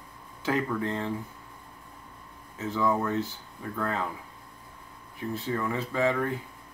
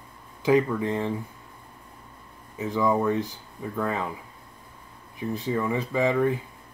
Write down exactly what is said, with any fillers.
tapered in is always the ground. As you can see on this battery,